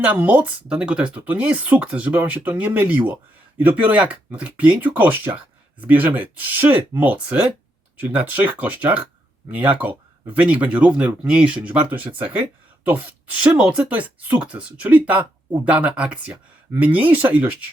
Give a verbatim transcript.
na moc danego testu. To nie jest sukces, żeby wam się to nie myliło. I dopiero jak na tych pięciu kościach zbierzemy trzy mocy, czyli na trzech kościach, niejako wynik będzie równy lub mniejszy niż wartość cechy, to w trzy mocy to jest sukces, czyli ta udana akcja. Mniejsza ilość